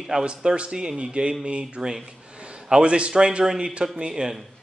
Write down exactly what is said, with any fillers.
I was thirsty, and you gave me drink. I was a stranger, and you took me in.